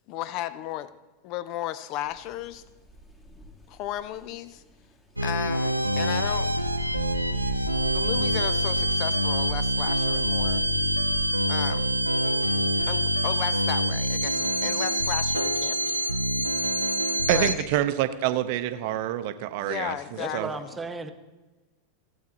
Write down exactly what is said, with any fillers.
were had more were more slashers, horror movies, um, and I don't. The movies that are so successful are less slasher and more, um, and, or less that way, I guess, and less slasher and campy. I but, think the term is like elevated horror, like the R A S. Yeah, exactly. That's what I'm saying.